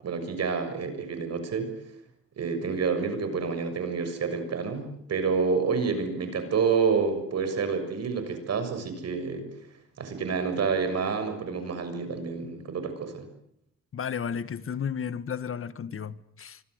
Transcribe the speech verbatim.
Bueno, aquí ya es, es bien de noche. Eh, tengo que ir a dormir porque, bueno, mañana tengo universidad temprano. Pero, oye, me, me encantó poder saber de ti, lo que estás, así que, así que nada, en otra llamada nos ponemos más al día también con otras cosas. Vale, vale, que estés muy bien. Un placer hablar contigo.